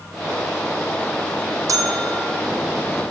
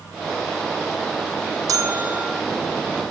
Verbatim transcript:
(no speech)